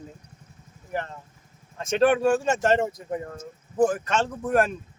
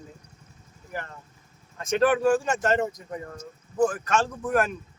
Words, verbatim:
ఇక ఆ చెట్టు పడుకోదు నాకు ధైర్యం వచ్చింది కొంచెం కాలుకు భూమి అని